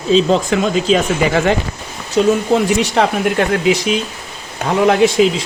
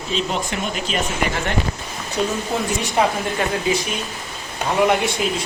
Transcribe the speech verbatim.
এই বক্সের মধ্যে কি আছে দেখা যাক। চলুন কোন জিনিসটা আপনাদের কাছে বেশি ভালো লাগে সেই বিষয়ে